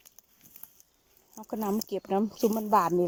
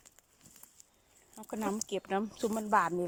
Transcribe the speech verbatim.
เราก็นำเก็บน้ำซุมมันบานนี่